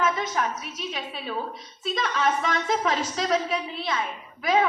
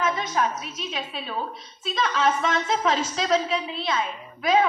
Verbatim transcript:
बहादुर शास्त्री जी जैसे लोग सीधा आसमान से फरिश्ते बनकर नहीं आए, वे